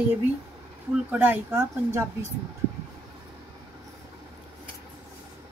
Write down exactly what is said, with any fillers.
ये भी फुल कढ़ाई का पंजाबी सूट।